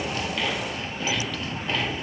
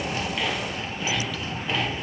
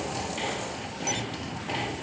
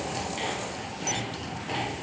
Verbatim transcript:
(no speech)